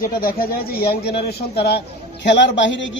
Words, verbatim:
যেটা দেখা যায় যে ইয়াং জেনারেশন তারা খেলার বাইরে গিয়ে